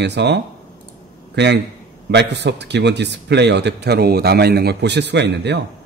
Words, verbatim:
그래서 그냥 마이크로소프트 기본 디스플레이 어댑터로 남아있는 걸 보실 수가 있는데요.